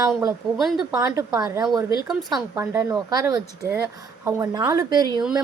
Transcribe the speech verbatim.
அவங்கள புகழ்ந்து பாட்டு பாடுறேன், ஒரு வெல்கம் சாங் பண்ணுறேன்னு உட்கார வச்சுட்டு அவங்க நாலு பேரையும்